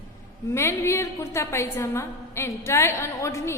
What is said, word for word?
main wear kurta pyjama and try un ઓઢની